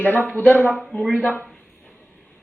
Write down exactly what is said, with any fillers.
இல்லைன்னா புதர் தான், முள் தான்.